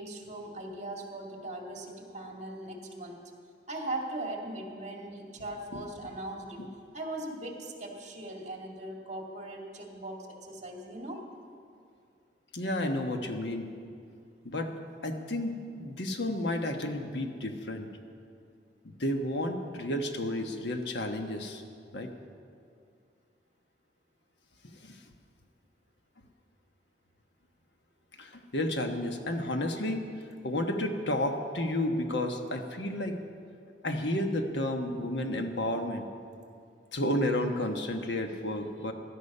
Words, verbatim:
Strong ideas for the diversity panel next month. I have to admit, when H R first announced it, I was a bit skeptical and the corporate checkbox exercise, you know. Yeah, I know what you mean. But I think this one might actually be different. They want real stories, real challenges, right? Real challenges. And honestly, I wanted to talk to you because I feel like I hear the term women empowerment thrown around constantly at work, but